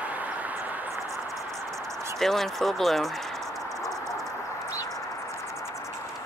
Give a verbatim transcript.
Still in full bloom.